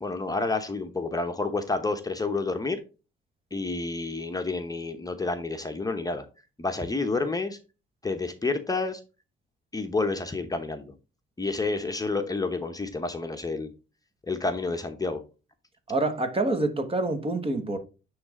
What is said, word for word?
Bueno, no, ahora la ha subido un poco, pero a lo mejor cuesta dos, tres euros dormir y no tienen ni, no te dan ni desayuno ni nada. Vas allí, duermes, te despiertas y vuelves a seguir caminando. Y ese es, eso es lo, en lo que consiste más o menos el, el Camino de Santiago. Ahora, acabas de tocar un punto importante.